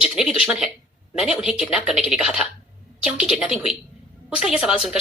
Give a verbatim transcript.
जितने भी दुश्मन हैं, मैंने उन्हें किडनैप करने के लिए कहा था। क्या उनकी किडनैपिंग हुई? उसका यह सवाल सुनकर